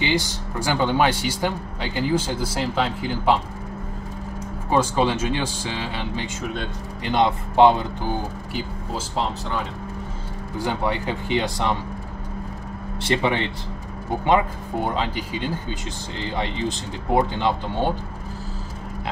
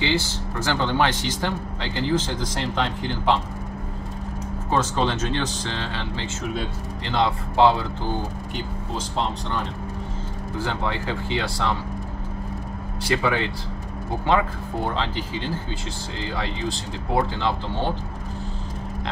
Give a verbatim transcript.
case, for example, in my system, I can use at the same time heating pump. Of course, call engineers uh, and make sure that enough power to keep both pumps running. For example, I have here some separate bookmark for anti-heating, which is uh, I use in the port in auto mode.